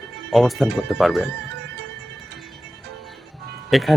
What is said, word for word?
অবস্থান করতে পারবেন। এখানে